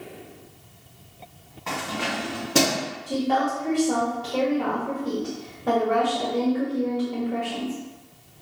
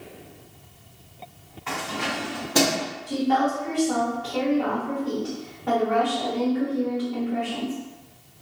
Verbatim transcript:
She felt herself carried off her feet by the rush of incoherent impressions.